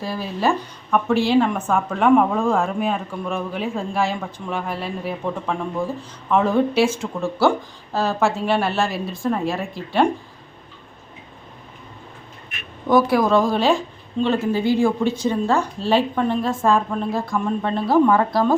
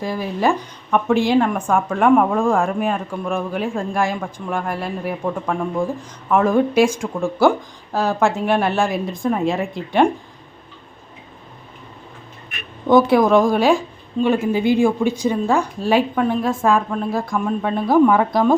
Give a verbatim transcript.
தேவையில்லை, அப்படியே நம்ம சாப்பிட்லாம். அவ்வளவு அருமையாக இருக்கும் உறவுகளே. வெங்காயம் பச்சை மிளகாய் எல்லாம் நிறைய போட்டு பண்ணும்போது அவ்வளவு டேஸ்ட்டு கொடுக்கும். பார்த்திங்களா, நல்லா வெந்துடுச்சு. நான் இறக்கிட்டேன். ஓகே உறவுகளே, உங்களுக்கு இந்த வீடியோ பிடிச்சிருந்தா லைக் பண்ணுங்கள், ஷேர் பண்ணுங்கள், கமெண்ட் பண்ணுங்கள். மறக்காமல்